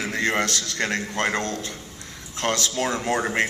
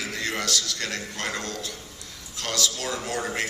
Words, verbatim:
in the U S is getting quite old. It costs more and more to maintain